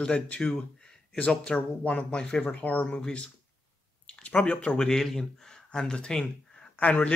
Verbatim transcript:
Dead two is up there with one of my favourite horror movies. It's probably up there with Alien and The Thing. And